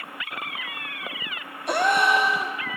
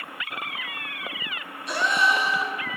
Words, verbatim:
(no speech)